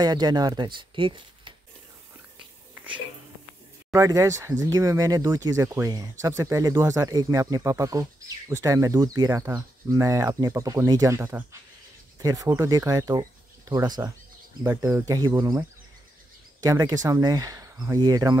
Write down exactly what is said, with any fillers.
या जनार तज ठीक। राइट गाइस, ज़िंदगी में मैंने दो चीज़ें खोए हैं। सबसे पहले दो हज़ार एक में अपने पापा को, उस टाइम मैं दूध पी रहा था, मैं अपने पापा को नहीं जानता था। फिर फ़ोटो देखा है तो थोड़ा सा, बट क्या ही बोलूँ मैं, कैमरा के सामने ये ड्रामा